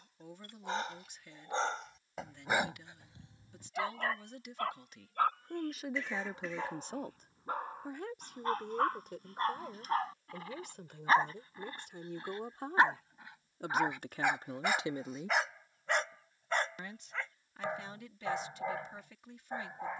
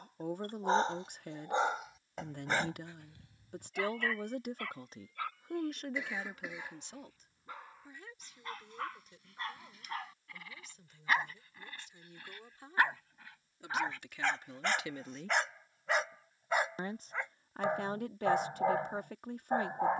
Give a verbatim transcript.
over the little oak's head, and then she died. But still there was a difficulty. Whom should the caterpillar consult? Perhaps you will be able to inquire and hear something about it next time you go up high, observed the caterpillar timidly. Parents, I found it best to be perfectly frank with